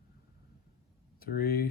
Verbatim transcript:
three,